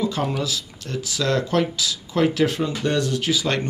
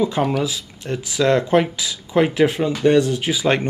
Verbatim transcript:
cameras. It's uh, quite quite different. Theirs is just like